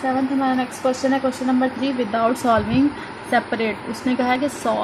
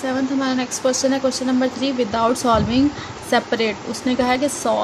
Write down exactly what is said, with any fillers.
Seventh हमारा next question है question number three, without solving separate. उसने कहा है कि